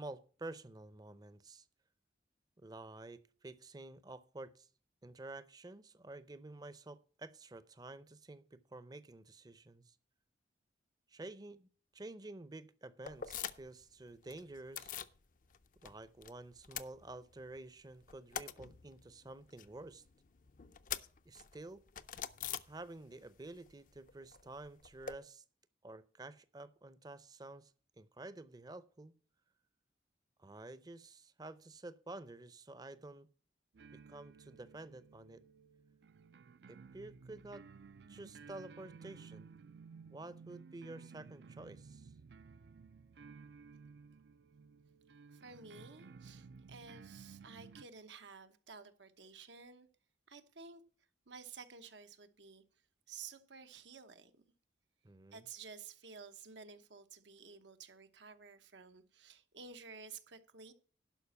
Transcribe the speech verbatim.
Small personal moments, like fixing awkward interactions or giving myself extra time to think before making decisions. Changing, changing big events feels too dangerous, like one small alteration could ripple into something worse. Still, having the ability to first time to rest or catch up on tasks sounds incredibly helpful. I just have to set boundaries so I don't become too dependent on it. If you could not choose teleportation, what would be your second choice? For me, if I couldn't have teleportation, I think my second choice would be super healing. It Hmm. just feels meaningful to be able to recover from injuries quickly